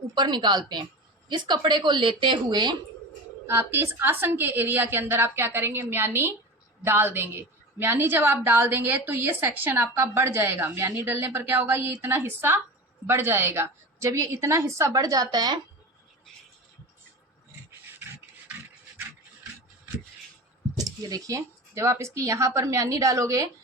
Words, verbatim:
ऊपर निकालते हैं। इस कपड़े को लेते हुए आपके इस आसन के एरिया के अंदर आप क्या करेंगे, म्यानी डाल देंगे। म्यानी जब आप डाल देंगे तो ये सेक्शन आपका बढ़ जाएगा। म्यानी डालने पर क्या होगा, ये इतना हिस्सा बढ़ जाएगा। जब ये इतना हिस्सा बढ़ जाता है ये देखिए, जब आप इसकी यहाँ पर म्यानी डालोगे